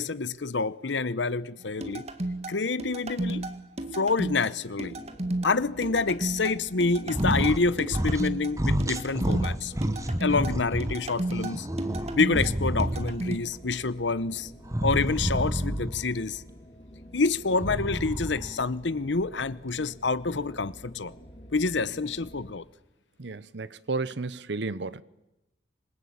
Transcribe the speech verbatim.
are discussed openly and evaluated fairly, creativity will flourish naturally. Another thing that excites me is the idea of experimenting with different formats. Along with narrative short films, we could explore documentaries, visual poems, or even shorts with web series. Each format will teach us ex- something new and push us out of our comfort zone, which is essential for growth. Yes, the exploration is really important.